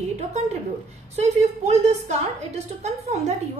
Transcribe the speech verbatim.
or contribute. So if you pull this card, it is to confirm that you